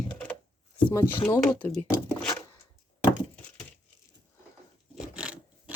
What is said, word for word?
Смачного тобі.